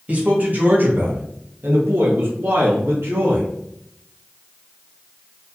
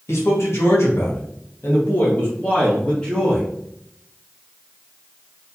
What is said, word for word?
He spoke to George about it, and the boy was wild with joy.